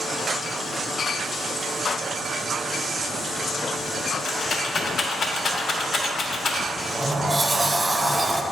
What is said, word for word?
(no speech)